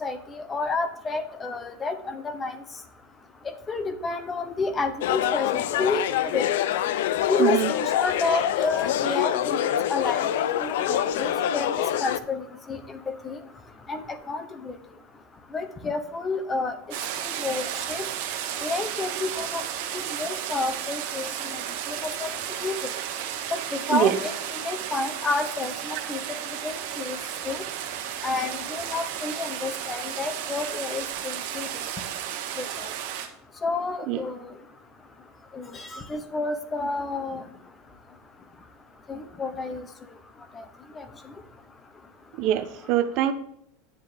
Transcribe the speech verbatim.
society or a threat uh, that undermines it will depend on the ethical choices we make. We must ensure that uh, A I remains aligned with values where transparency, empathy, and accountability. With careful uh, stewardship, A I can be one of the most powerful tools in education of the future. But without it, Yes. we may find ourselves in a future we didn't choose to and do not fully understand that what A I is going to do with us. So, Ye- uh, uh, this was the thing what I used to do, what I think actually. Yes. So thank